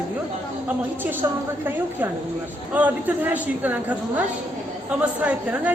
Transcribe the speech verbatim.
diyor. Ama hiç yaşanmadan yok yani bunlar. Aa, bütün her şeyi yüklenen kadınlar ama sahiplenen